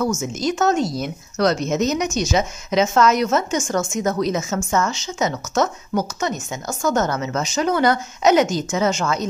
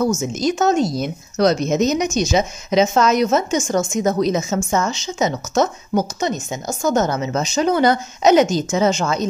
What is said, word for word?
فوز الإيطاليين، وبهذه النتيجة رفع يوفنتوس رصيده إلى خمس عشرة نقطة مقتنصا الصدارة من برشلونة الذي تراجع إلى